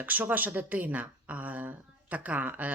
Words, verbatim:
Якщо ваша дитина а, така